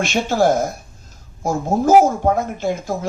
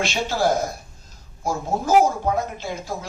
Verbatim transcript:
வருஷத்துல ஒரு முன்னூறு படம் கிட்ட எடுத்தவங்களே